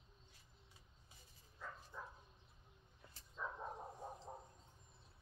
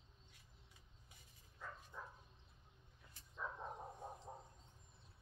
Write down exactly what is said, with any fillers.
(no speech)